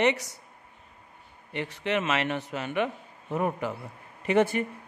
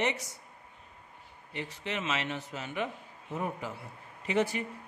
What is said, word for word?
X x square minus one root over ठीक अच्छे।